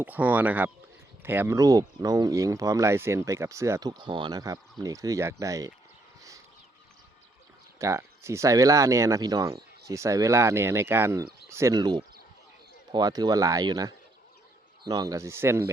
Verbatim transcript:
ทุกห่อนะครับแถมรูปน้องอุ๋งอิงพร้อมลายเซ็นไปกับเสื้อทุกห่อนะครับนี่คืออยากได้กะสีใส่เวลาแน่นะพี่น้องสีใส่เวลาแน่ในการเส้นรูปเพราะว่าถือว่าหลายอยู่นะน้องกับสีเส้นแบบ